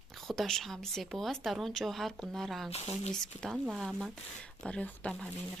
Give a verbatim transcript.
خودش هم زیبا است. در اونجا هر گونه رنگ ها نیست بودن و من برای خودم همین